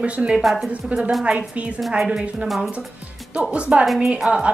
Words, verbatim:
Permission ले पाते just because of the high fees and high donation amounts. तो उस बारे में